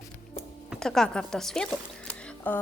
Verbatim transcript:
така карта світу.